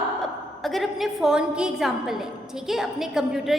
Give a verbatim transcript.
अगर अपने फ़ोन की एग्जांपल लें, ठीक है, अपने कंप्यूटर